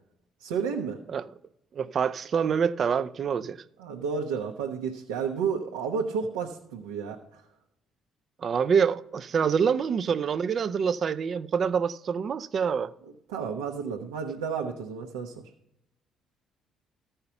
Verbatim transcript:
Söyleyeyim mi? E, Fatih Sultan Mehmet tabii abi, kim olacak? Ha, doğru cevap. Hadi geç. Yani bu ama çok basitti bu ya. Abi sen hazırlamadın mı soruları? Ona göre hazırlasaydın ya. Bu kadar da basit sorulmaz ki abi. Tamam hazırladım. Hadi devam et o zaman sen sor.